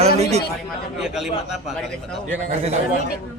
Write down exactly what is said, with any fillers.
Kalimat dia kalimat apa? Kalimat dia nggak ngerti.